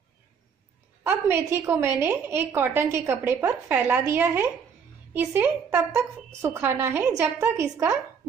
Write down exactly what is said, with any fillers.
अब मेथी को मैंने एक कॉटन के कपड़े पर फैला दिया है। इसे तब तक सुखाना है जब तक इसका